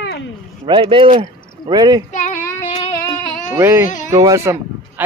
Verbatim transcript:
Right, Baylor? Ready? Ready? Go watch some